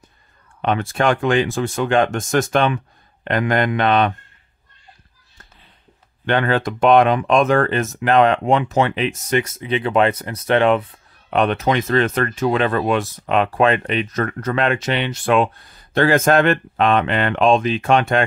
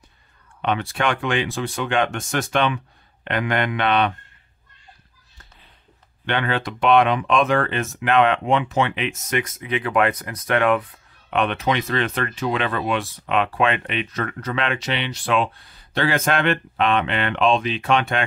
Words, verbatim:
Um, it's calculating, so we still got the system. And then uh, down here at the bottom, other is now at one point eight six gigabytes instead of uh, the twenty-three or thirty-two, whatever it was. Uh, quite a dr dramatic change. So there you guys have it, um, and all the contacts